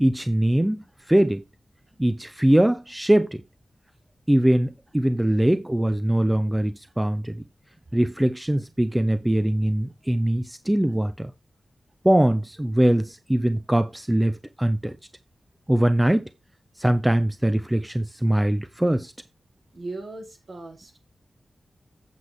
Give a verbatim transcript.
Each name faded, each fear shaped it. Even, even the lake was no longer its boundary. Reflections began appearing in any still water. Ponds, wells, even cups left untouched. Overnight, sometimes the reflection smiled first. Years passed.